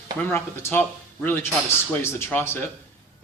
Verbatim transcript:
When we're up at the top, really try to squeeze the tricep.